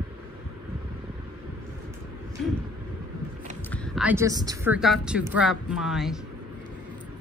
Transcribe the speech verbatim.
I just forgot to grab my